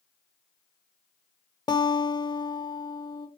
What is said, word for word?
(no speech)